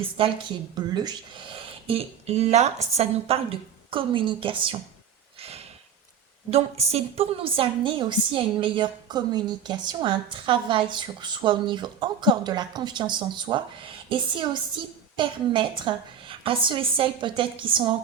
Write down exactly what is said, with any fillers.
cristal qui est bleu. Et là, ça nous parle de communication. Donc, c'est pour nous amener aussi à une meilleure communication, à un travail sur soi au niveau encore de la confiance en soi. Et c'est aussi permettre à ceux et celles peut-être qui sont